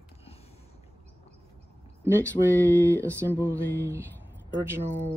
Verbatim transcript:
Next we assemble the original